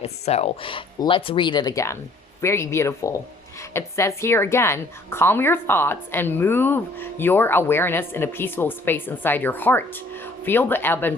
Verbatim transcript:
So let's read it again. Very beautiful. It says here again, calm your thoughts and move your awareness in a peaceful space inside your heart. Feel the ebb and